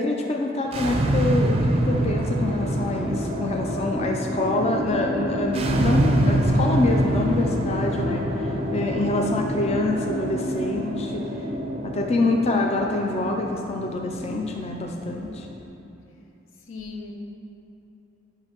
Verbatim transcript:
Eu queria te perguntar como é que tu pensa com relação a isso, com relação à escola, na, na, na, na escola mesmo, da universidade, né? É, em relação à criança, adolescente. Até tem muita, agora está em voga a questão do adolescente, né? Bastante. Sim.